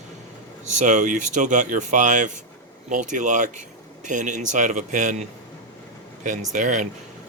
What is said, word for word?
So you've still got your five multi-lock pin inside of a pin pins there, and